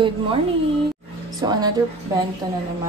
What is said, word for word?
Good morning! So, another bento na naman